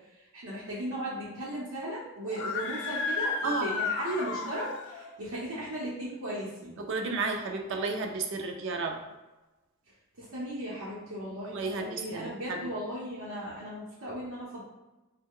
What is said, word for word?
إحنا محتاجين نقعد نتكلم فعلًا و ونوصل كده ل آه. لحل مشترك يخلّينا إحنا الاتنين كويسين. اقعدي معاي يا حبيبتي الله يهدّي سرِّك يا رب. تسلمي لي يا حبيبتي والله، الله يهدّي تسلمي لي، أنا سرِّك بجد حبيبتي. والله أنا أنا مبسوطة أوي إن أنا فض